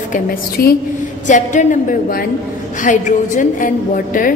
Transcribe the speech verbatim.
Chemistry, chapter number one, hydrogen and water